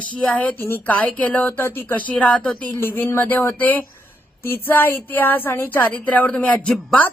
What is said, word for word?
कशी आहे, तिने काय केलं होतं, ती कशी राहत होती, लिव्ह इन मध्ये होते, तिचा इतिहास आणि चारित्र्यावर तुम्ही अजिबात